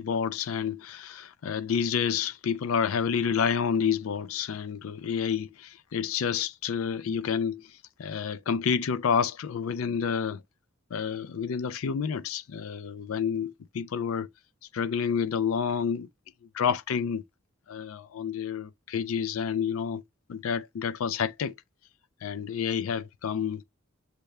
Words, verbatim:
bots, and uh, these days people are heavily relying on these bots and A I. It's just uh, you can uh, complete your task within the uh, within the few minutes. Uh, when people were struggling with the long drafting uh, on their pages, and you know that that was hectic, and A I have become